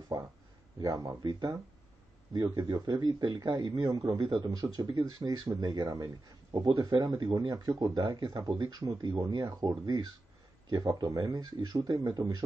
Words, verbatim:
γάμα β, δύο και δύο φεύγει, τελικά η μη όμικρον β το μισό της επίκεντρης είναι ίση με την εγγεραμένη. Οπότε φέραμε τη γωνία πιο κοντά και θα αποδείξουμε ότι η γωνία χορδής και εφαπτωμένης ισούται με το μισό